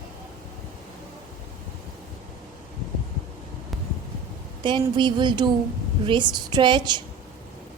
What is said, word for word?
Then we will do wrist stretch.